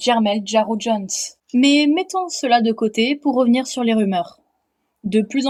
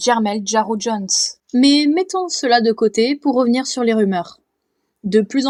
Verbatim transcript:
Jermel Jarreau Jones. Mais mettons cela de côté pour revenir sur les rumeurs. De plus en